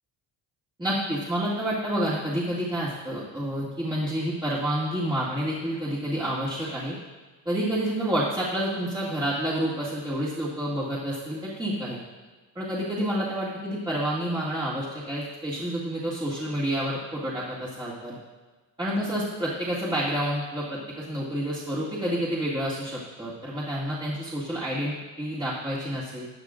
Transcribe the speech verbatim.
नक्कीच. मला तर वाटतं बघा ना, कधी-कधी काय असतं अ, की म्हणजे ही परवानगी मागणे देखील कधी-कधी आवश्यक आहे. कधी-कधी समजा WhatsAppला जर तुमचा घरातला ग्रुप असेल, तेवढीच लोकं बघत असतील, तर ठीक आहे. पण कधी-कधी मला तर वाटतं, की ती परवानगी मागणं आवश्यक आहे. स्पेशली जर तुम्ही तो सोशल मीडियावर फोटो टाकत असाल तर. कारण कसं असतं प्रत्येकाचं बॅकग्राऊंड किंवा प्रत्येकाचं नोकरीचं स्वरूप हे कधी-कधी वेगळं असू शकतं. तर मग त्यांना त्यांची सोशल आयडेंटिटी दाखवायची नसेल